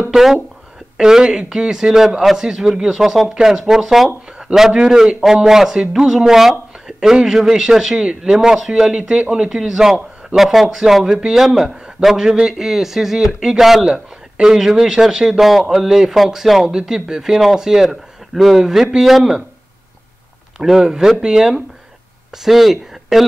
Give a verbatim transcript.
taux et qui s'élève à six virgule soixante-quinze pour cent. La durée en mois, c'est douze mois. Et je vais chercher les mensualités en utilisant la fonction V P M. Donc je vais saisir égal et je vais chercher dans les fonctions de type financière le V P M. Le V P M, c'est